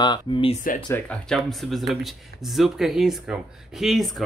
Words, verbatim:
miseczek, a chciałbym sobie zrobić zupkę chińską. Chińską.